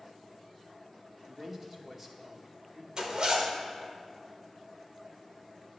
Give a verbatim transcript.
He raised his voice aloud.